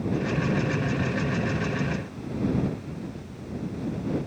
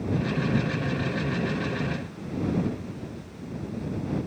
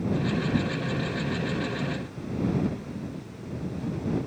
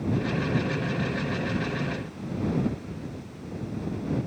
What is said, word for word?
(no speech)